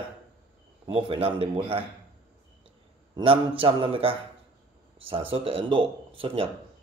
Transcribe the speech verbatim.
một phẩy năm đến bốn phẩy hai. năm trăm năm mươi k sản xuất tại Ấn Độ, xuất nhập